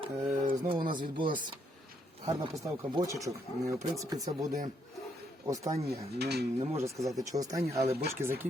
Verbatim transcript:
Знову у нас відбулася гарна поставка бочечок. В принципі, це буде останнє, ну, не можу сказати, що останнє, але бочки закінчуються.